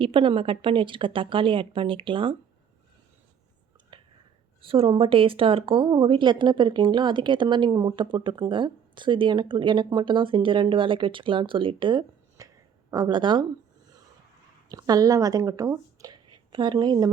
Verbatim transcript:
இப்போ நம்ம கட் பண்ணி வச்சுருக்க தக்காளி ஆட் பண்ணிக்கலாம். ஸோ ரொம்ப டேஸ்ட்டாக இருக்கும். உங்கள் வீட்டில் எத்தனை பேர் இருக்கீங்களோ அதுக்கேற்ற மாதிரி நீங்கள் முட்டை போட்டுக்குங்க. ஸோ இது எனக்கு எனக்கு மட்டும் தான் செஞ்சு ரெண்டு வேலைக்கு வச்சுக்கலான்னு சொல்லிவிட்டு அவ்வளோதான். நல்லா வதங்கட்டும். பாருங்கள், இந்த